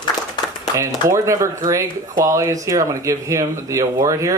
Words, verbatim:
And board member Greg Qualley is here. I'm going to give him the award here.